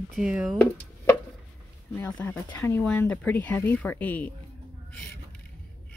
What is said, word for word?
do. And they also have a tiny one. They're pretty heavy for eight.